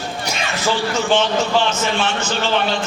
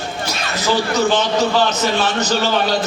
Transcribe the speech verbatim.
সত্তর বাহাত্তর পার্সেন্ট মানুষ হলো বাংলাদেশ